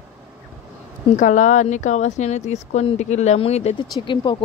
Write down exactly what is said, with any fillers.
ఇంకా అలా అన్నీ కావాల్సినవి తీసుకొని ఇంటికి వెళ్ళాము. ఇదైతే చికెన్ పకోడీ